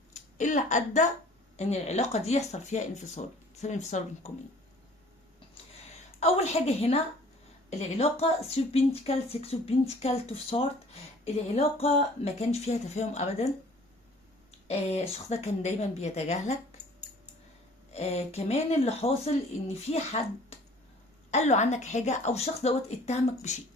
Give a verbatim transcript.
اللي ادى ان العلاقه دي يحصل فيها انفصال بسبب انفصال بينكم ايه. اول حاجه هنا العلاقه ثري بنتكل سكس بنتكل تو سورت، العلاقه ما كانش فيها تفاهم ابدا، آه الشخص ده كان دايما بيتجاهلك. آه كمان اللي حاصل ان في حد قال له عنك حاجه او الشخص دوت اتهمك بشيء،